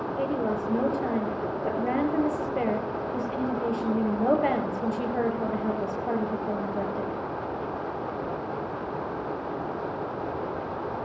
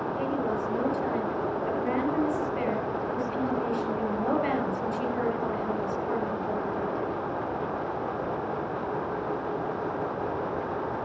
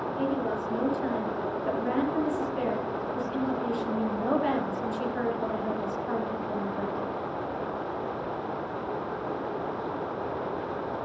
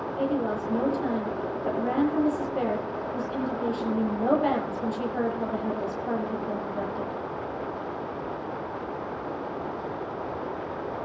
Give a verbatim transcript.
Katy lost no time, but ran for Missus Bear, whose indignation knew no bounds when she heard how the helpless party had been afflicted.